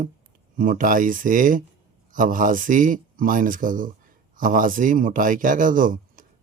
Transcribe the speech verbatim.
मोटाई से आभासी माइनस कर दो, आभासी मोटाई क्या कर दो